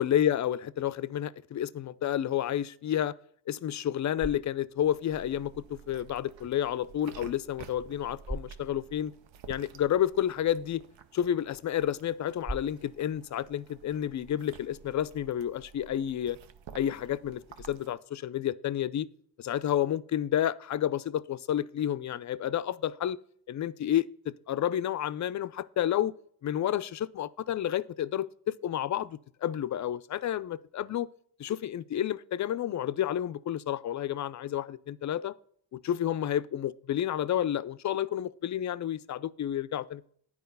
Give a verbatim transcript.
الكلية أو الحتّة اللي هو خريج منها، اكتبي اسم المنطقة اللي هو عايش فيها، اسم الشغلانة اللي كانت هو فيها أيام ما كنتم في بعد الكلية على طول أو لسه متواجدين وعارفة هم اشتغلوا فين، يعني جرّبي في كل الحاجات دي، شوفي بالأسماء الرسمية بتاعتهم على LinkedIn، ساعات LinkedIn بيجيب لِك الاسم الرسمي ما بيبقاش فيه أي أي حاجات من الافتكاسات بتاعة السوشيال ميديا التانية دي، فساعتها هو ممكن ده حاجة بسيطة توصّلِك ليهم يعني، هيبقى ده أفضل حل إن أنتِ إيه، تتقرّبي نوعًا ما منهم حتى لو من ورا الشاشات مؤقتًا لغاية ما تقدروا تتفقوا مع بعض وتتقابلوا بقى، وساعتها لمّا تتقابلوا تشوفي أنتِ إيه اللي محتاجاه منهم واعرضيه عليهم بكل صراحة، والله يا جماعة أنا عايزة واحد، اتنين، تلاتة وتشوفي هم هيبقوا مُقبلين على ده والّا لأ، وإن شاء الله يكونوا مُقبلين يعني ويساعدوكِ ويرجعوا تاني.